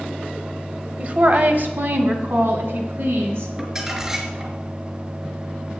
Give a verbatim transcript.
Before I explain, recall, if you please,